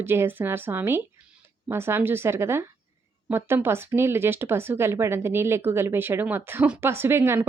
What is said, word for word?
చేస్తున్నారు స్వామి. మా స్వామి చూశారు కదా, మొత్తం పసుపు నీళ్ళు, జస్ట్ పసుపు కలిపాడు అంతే, నీళ్ళు ఎక్కువ కలిపేశాడు, మొత్తం పసుపేం కనప